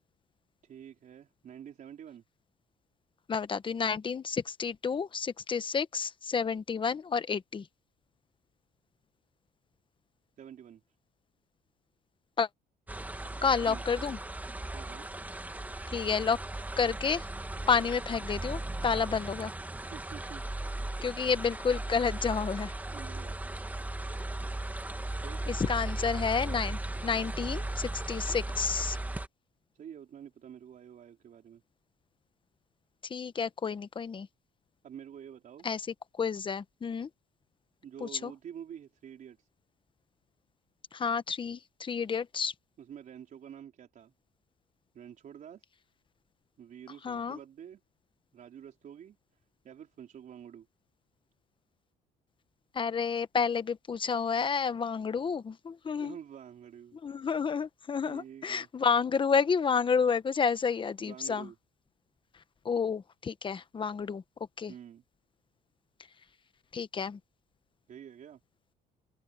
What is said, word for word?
ठीक है, nineteen seventy one. मैं बताती हूँ, nineteen sixty two, sixty six, seventy one और एटी। सेवेंटी वन का लॉक कर दूं? ठीक है, लॉक करके पानी में फेंक देती हूँ, ताला बंद हो गया क्योंकि ये बिल्कुल गलत जवाब है। इसका आंसर है नाइनटीन सिक्सटी सिक्स। सही है, उतना नहीं पता मेरे को आयो आयो के बारे में। ठीक है, कोई नहीं कोई नहीं। अब मेरे को ये बताओ, ऐसी क्विज है। हम्म पूछो। जो थी मूवी थ्री इडियट्स। हाँ, थ्री थ्री इडियट्स। उसमें रेंचो का नाम क्या था? रणछोड़ दास, वीरू सहस्त्रबुद्धे, राजू रस्तोगी या फिर फुनसुक वांगडू? अरे पहले भी पूछा हुआ है, वांगड़ू। वांगड़ू वांगड़ू है कि वांगड़ू है, कुछ ऐसा ही अजीब सा। ओ ठीक है, वांगड़ू। ओके ठीक है। यही है क्या?